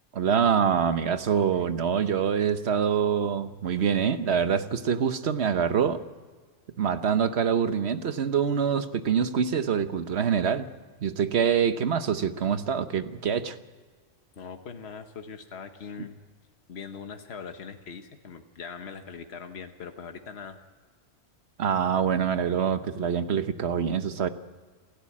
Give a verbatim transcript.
Hola, amigazo. No, yo he estado muy bien, ¿eh? La verdad es que usted justo me agarró matando acá el aburrimiento, haciendo unos pequeños quizzes sobre cultura general. ¿Y usted qué, qué más, socio? ¿Cómo ha estado? ¿Qué, qué ha hecho? No, pues nada, socio, estaba aquí viendo unas evaluaciones que hice, que me- ya me las calificaron bien, pero pues ahorita nada. Ah, bueno, me alegro que se la hayan calificado bien, eso está bien.